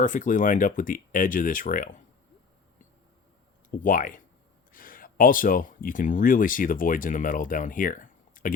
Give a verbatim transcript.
perfectly lined up with the edge of this rail. Why? Also, you can really see the voids in the metal down here.